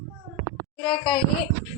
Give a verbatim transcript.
ಹೀರೆಕಾಯಿ